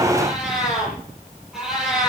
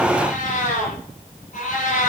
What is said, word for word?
(no speech)